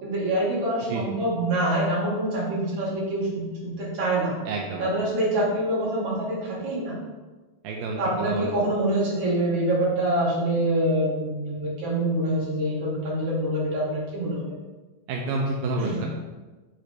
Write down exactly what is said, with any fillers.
কিন্তু এআই দিয়ে করা জি। সম্ভব না এমন কোন চাকরির পিছনে আসলে কেউ ছুট ছুটতে চায় না। একদম। তাদের আসলে এই চাকরিগুলোর কথা মাথাতে থাকেই না। একদম তো ঠিক কথা আপনার কি বলেছেন। কখনো মনে হয়েছে যে এই বে এই ব্যাপারটা আসলে উম কেমন মনে হয়েছে যে এই ব্যাপারটা আমি যেটা বললাম এটা আপনার কি মনে হয়? একদম ঠিক কথা বলেছেন।